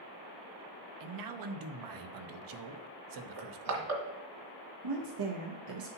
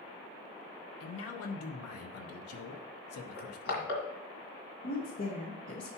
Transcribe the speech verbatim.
And now undo my bundle, Joe, said the first one. Once there, it was